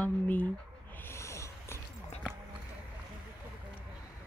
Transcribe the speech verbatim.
Mommy.